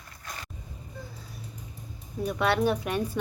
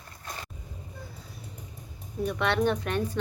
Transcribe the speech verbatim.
இங்கே பாருங்கள் ஃப்ரெண்ட்ஸ்,